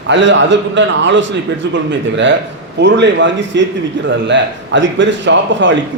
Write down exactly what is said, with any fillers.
அல்லது அதற்குண்டான ஆலோசனை பெற்றுக்கொள்ளுமே தவிர பொருளை வாங்கி சேர்த்து விற்கிறதல்ல. அதுக்கு பேர் ஷாப்பஹாலிக்.